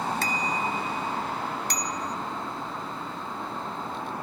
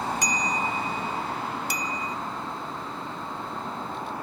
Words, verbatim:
(no speech)